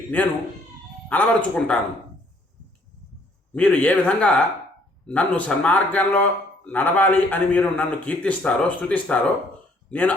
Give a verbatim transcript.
నేను అలవరుచుకుంటాను. మీరు ఏ విధంగా నన్ను సన్మార్గంలో నడవాలి అని మీరు నన్ను కీర్తిస్తారో స్తుతిస్తారో నేను